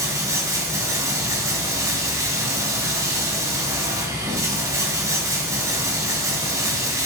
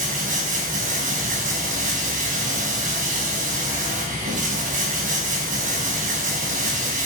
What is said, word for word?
(no speech)